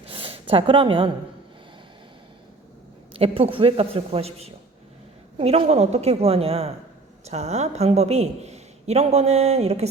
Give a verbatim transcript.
자, 그러면 에프 구의 값을 구하십시오. 그럼 이런 건 어떻게 구하냐? 자, 방법이 이런 거는 이렇게